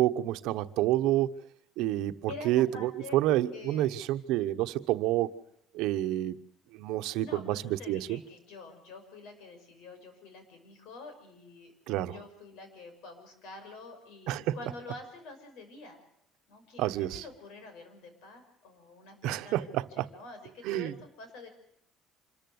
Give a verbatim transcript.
cómo estaba todo, eh, por Qué qué tomó fue una de una porque decisión que no se tomó, eh, no sé, con No, por más eso te dije investigación. que yo, yo fui la que decidió, yo fui la que dijo y yo Claro. fui la que fue a buscarlo, y cuando lo haces, lo haces de día, ¿no? ¿Quién Así quién se le es. ocurre ir a ver un depa o una película de noche, no? Así que todo esto pasa de